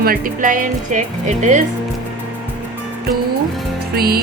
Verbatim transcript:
Multiply and check. It is two, three,